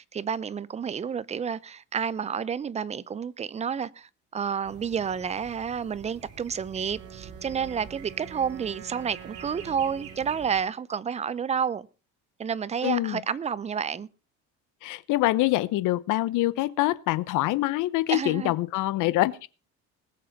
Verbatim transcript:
Thì ba mẹ mình cũng hiểu rồi, kiểu là, ai mà hỏi đến thì ba mẹ cũng, kiểu, nói là "Ờ, bây giờ là á hả mình đang tập trung sự nghiệp, cho nên là cái việc kết hôn thì sau này cũng cưới thôi, do đó là hông cần phải hỏi nữa đâu." Cho nên mình thấy, a, hơi Ừm. ấm lòng nha bạn. Nhưng mà như vậy thì được bao nhiêu cái Tết bạn thoải mái với cái chuyện chồng con này rồi?